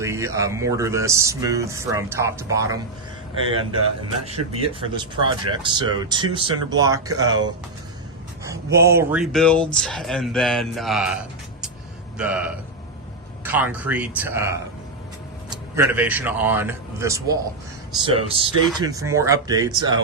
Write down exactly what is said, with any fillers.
Uh, mortar this smooth from top to bottom, and uh, and that should be it for this project. So two cinder block uh, wall rebuilds, and then uh, the concrete uh, renovation on this wall. So stay tuned for more updates. Uh,